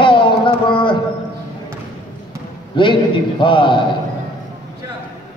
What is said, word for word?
Ball number twenty-five.